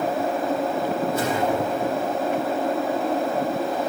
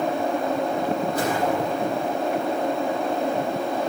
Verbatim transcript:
(no speech)